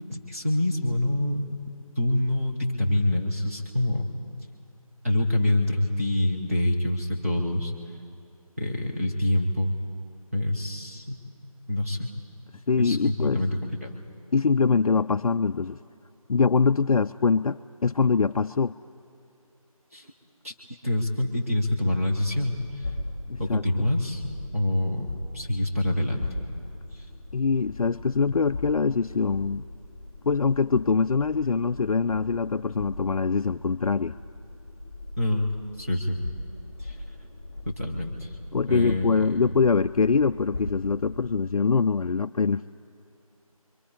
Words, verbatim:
Eso mismo, ¿no? Tú no dictaminas, es como algo cambia dentro de ti, de ellos, de todos. Eh, el tiempo es, no sé, es Sí, y pues, completamente complicado. y simplemente va pasando, entonces, ya cuando tú te das cuenta, es cuando ya pasó. Y te das cuenta y tienes que tomar una decisión. O Exacto. continúas o sigues para adelante. Y sabes qué es lo peor, que la decisión, pues aunque tú tomes una decisión, no sirve de nada si la otra persona toma la decisión contraria. Ah, sí, sí, totalmente. Porque yo puedo, yo Eh, podía haber querido, pero quizás la otra persona decía, no, no vale la pena.